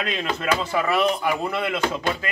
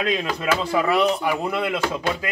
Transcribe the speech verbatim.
Y nos hubiéramos ahorrado alguno de los soportes